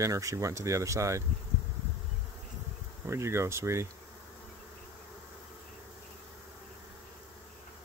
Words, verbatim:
or if she went to the other side. Where'd you go, sweetie?